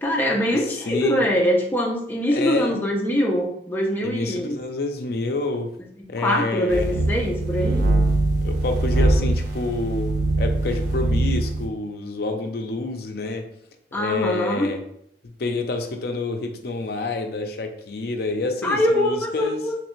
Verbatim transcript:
Cara, é bem antigo, Sim, é, é tipo anos, início dos anos é dois mil, dois mil início dos e anos dois mil, dois mil e quatro, é, dois mil e seis, por aí. o papo de assim, tipo, época de Promíscuos, o álbum do Lose, né? Aham. É, peguei, tava escutando Hips Don't Lie, da Shakira, e assim, Ai, são eu amo essa músicas. música.